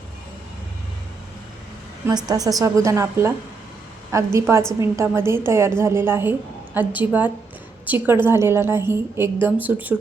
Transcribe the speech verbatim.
मस्त असा साबुदाणा आपला अगदी पाच मिनिटामध्ये तयार झालेला आहे. अजिबात चिकट झालेला नाही, एकदम सुटसुट